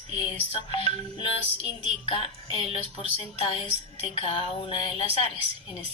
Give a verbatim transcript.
y esto nos indica eh, los porcentajes de cada una de las áreas. En este